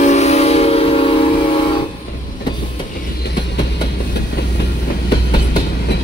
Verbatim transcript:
(no speech)